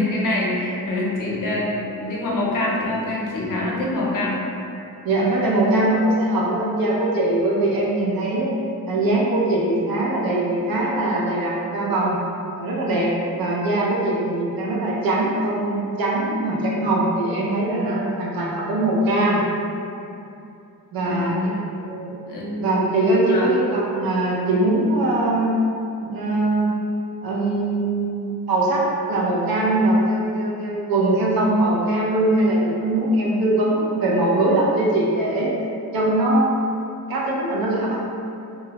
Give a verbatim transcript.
Cái này, ừ, chị, ờ nhưng mà màu cam thì ok, chị khá là thích màu cam. Dạ, với lại màu cam nó cũng sẽ hợp với lông da của chị, bởi vì em nhìn thấy á, là dáng của chị khá là đầy khá là đầy đặn, cao vòng, rất là đẹp, và da của chị thì đang rất là trắng, tông trắng hoặc trắng hồng, thì em thấy là nó hoàn toàn hợp với màu cam. và Vâng, nhưng ừ, và chị ơi, nhưng chị có mà yêu cầu là chị muốn ờ, ờ, ừm, màu sắc là màu cam, là theo theo theo quần theo tông màu cam luôn, hay là chị cũng muốn em tư vấn về màu gối đầu cho chị để trông nó cá tính và nó lạ mắt?